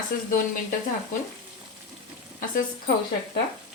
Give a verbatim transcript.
असंच दोन मिनटं झाकून असंच खाऊ शकता.